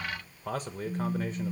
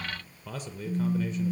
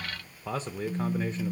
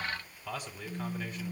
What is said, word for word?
Possibly a combination of